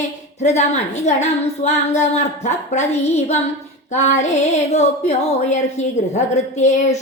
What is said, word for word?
ധൃതമണിഗണം സ്വാംഗമർത്ഥപ്രദീപം കാലേ ഗോപ്യോ യർഹി ഗൃഹകൃത്യേഷു